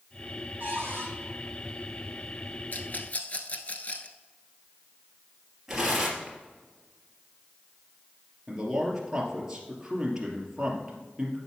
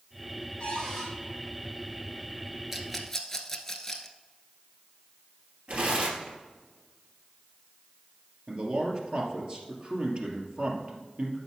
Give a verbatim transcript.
And the large profits accruing to him from it